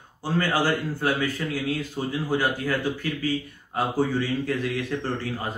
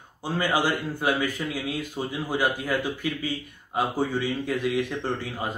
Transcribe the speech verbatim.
उनमें अगर इन्फ्लेमेशन यानी सूजन हो जाती है तो फिर भी आपको यूरिन के ज़रिए से प्रोटीन आ